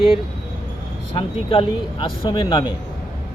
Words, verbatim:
শান্তিকালী আশ্রমের নামে